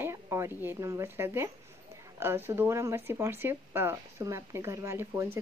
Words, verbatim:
और ये नंबर लग गए। सो दो नंबर से व्हाट्सएप सो मैं अपने घर वाले फ़ोन से